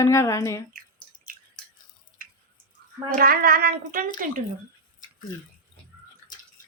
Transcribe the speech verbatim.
రానే రాను రాను అనుకుంటాను తింటున్నాను.